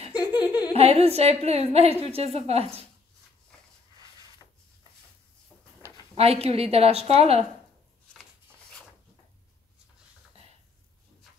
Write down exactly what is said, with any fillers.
Aí ruszaj plus, znajdź cię, zobacz. Ai chiuli de la școală?